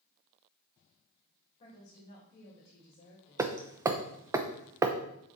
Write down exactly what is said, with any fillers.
Freckles did not feel that he deserved this.